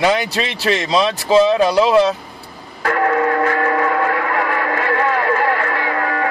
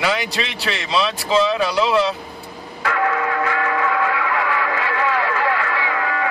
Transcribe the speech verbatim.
nine three three, Mod Squad, aloha.